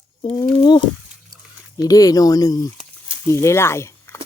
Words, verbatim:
อู้นี่เด้นอหนึ่งนี่หลาย